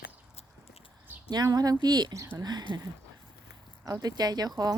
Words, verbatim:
ย่างมาทั้งพี่เอาแต่ใจเจ้าของ